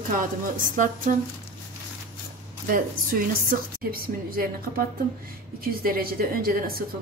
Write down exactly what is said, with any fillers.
Kağıdımı ıslattım ve suyunu sıktım. Tepsimin üzerine kapattım. iki yüz derecede önceden ısıtılmış